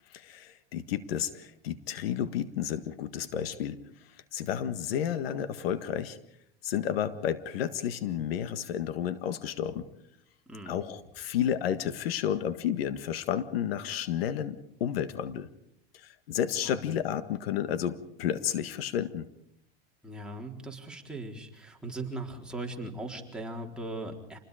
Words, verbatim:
Die gibt es. Die Trilobiten sind ein gutes Beispiel. Sie waren sehr lange erfolgreich, sind aber bei plötzlichen Meeresveränderungen ausgestorben. Hm. Auch viele alte Fische und Amphibien verschwanden nach schnellem Umweltwandel. Selbst stabile Arten können also plötzlich verschwinden. Ja, das verstehe ich. Und sind nach solchen Aussterbe